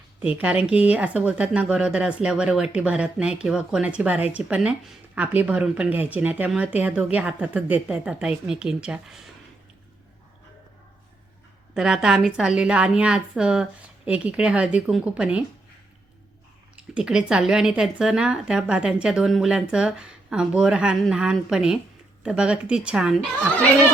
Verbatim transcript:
ते. कारण की असं बोलतात ना, गरोदर असल्यावर वटी भरत नाही किंवा कोणाची भरायची पण नाही, आपली भरून पण घ्यायची नाही. त्यामुळे ते ह्या दोघे हातातच देत आहेत आता एकमेकींच्या. तर आता आम्ही चाललेलो आणि आज एकीकडे हळदी कुंकू पण आहे, तिकडे चाललो. आणि त्यांचं ना त्या त्यांच्या दोन मुलांचं बोर हान लहान पण आहे. तर बघा किती छान आपले